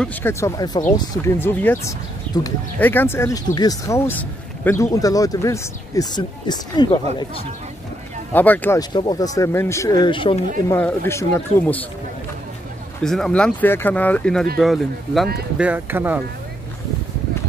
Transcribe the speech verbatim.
Die Möglichkeit zu haben, einfach rauszugehen, so wie jetzt. Du, ey, ganz ehrlich, du gehst raus, wenn du unter Leute willst, ist, ist überall Action. Aber klar, ich glaube auch, dass der Mensch äh, schon immer Richtung Natur muss. Wir sind am Landwehrkanal in Berlin. Landwehrkanal.